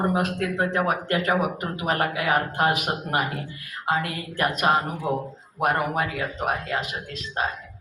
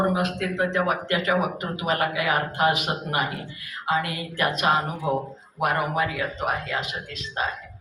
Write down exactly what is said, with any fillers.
नसतील तर त्या वक्त्याच्या वक्तृत्वाला काही अर्थ असत नाही आणि त्याचा अनुभव वारंवार येतो आहे असं दिसतं आहे.